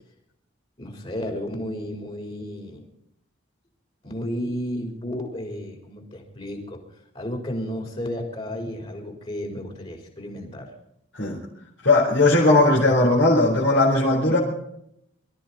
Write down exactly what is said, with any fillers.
no sé, algo muy, muy, muy, bu- eh, ¿cómo te explico? Algo que no se ve acá y es algo que me gustaría experimentar. O sea, yo soy como Cristiano Ronaldo, tengo la misma altura,